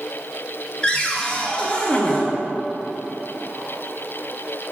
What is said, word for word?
(no speech)